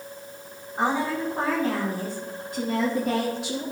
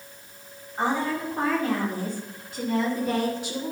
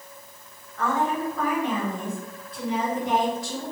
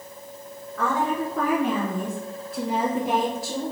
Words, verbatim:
All that I require now is to know the day that you will